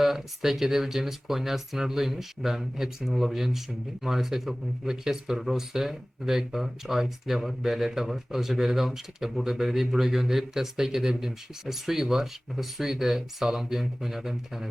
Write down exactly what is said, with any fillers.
stake edebileceğimiz coinler sınırlıymış. Ben hepsinin olabileceğini düşündüm. Maalesef yok. Burada Casper, Rose, V K, A X L var, B L D var. Önce B L D almıştık ya. Burada B L D'yi buraya gönderip de stake edebilmişiz. E, Sui var. Mesela Sui de sağlam diyen coinlerden bir tane.